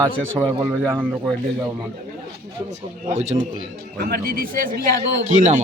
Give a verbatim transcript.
আছে সবাই বলবে যে আনন্দ করে নিয়ে যাও মাকে ওই জন্য কি নাম